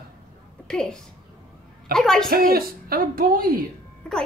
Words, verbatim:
A purse. A I got purse and a boy.